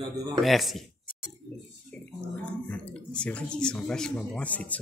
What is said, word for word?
Merci. C'est vrai qu'ils sont vachement bons, c'est ça.